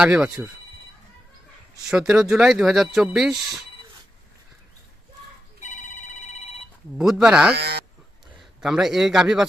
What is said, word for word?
গাভী বাছুর সতেরো জুলাই দু হাজার চব্বিশ বুধবার আজ। তো আমরা এই গাভী